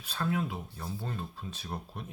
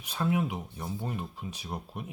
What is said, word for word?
삼 년도 연봉이 높은 직업군